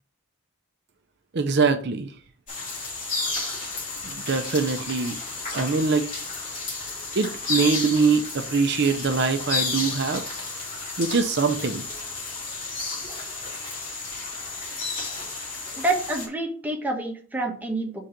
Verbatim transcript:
Exactly. Definitely. I mean, like, it made me appreciate the life I do have, which is something. That's a great takeaway from any book.